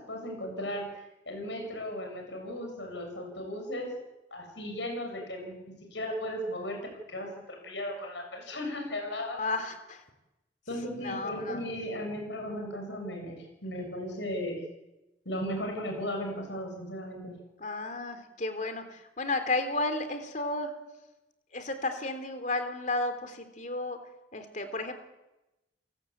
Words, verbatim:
vas a encontrar el metro o el metrobús o los autobuses así llenos de que ni siquiera puedes moverte porque vas atropellado con la persona de al lado. Ah, Entonces, sí, por no, eso a no. mí, a mí el trabajo en casa me, me parece lo mejor que me pudo haber pasado, sinceramente. Ah, qué bueno. Bueno, acá igual eso, eso está siendo igual un lado positivo. Este, por ejemplo,